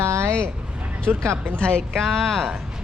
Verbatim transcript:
ชุดขับเป็นไทก้า